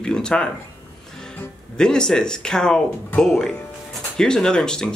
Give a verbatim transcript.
you in time. Then it says cowboy. Here's another interesting